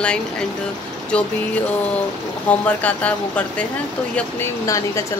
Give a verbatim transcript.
Online and जो भी homework आता है वो करते हैं। तो ये अपनी नानी का चला